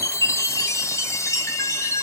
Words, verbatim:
(no speech)